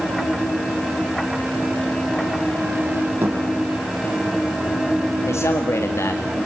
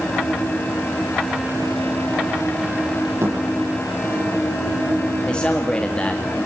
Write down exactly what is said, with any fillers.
They celebrated that.